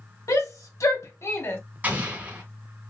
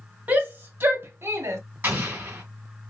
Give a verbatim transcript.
Mister Penis!